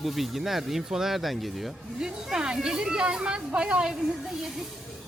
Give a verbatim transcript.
bu bilgi? Nerede? Info nereden geliyor? Lütfen gelir gelmez bayağı evimizde yedik.